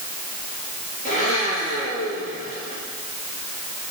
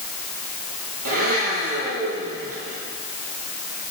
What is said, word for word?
(no speech)